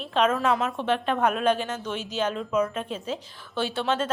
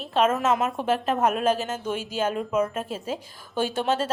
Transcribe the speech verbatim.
কারণ আমার খুব একটা ভালো লাগে না দই দিয়ে আলুর পরোটা খেতে। ওই তোমাদের